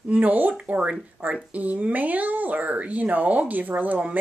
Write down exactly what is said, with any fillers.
note or, or an email, or, you know, give her a little